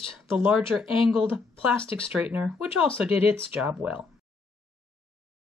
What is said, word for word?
the larger angled plastic straightener, which also did its job well.